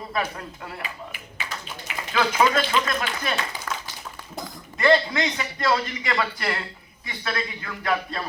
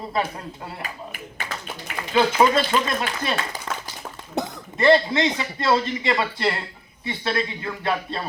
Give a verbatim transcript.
का संगठन है हमारे। जो छोटे छोटे बच्चे देख नहीं सकते हो, जिनके बच्चे हैं, किस तरह की जुर्म जातियां